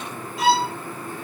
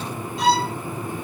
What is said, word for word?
(no speech)